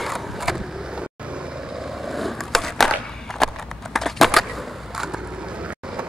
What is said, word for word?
(no speech)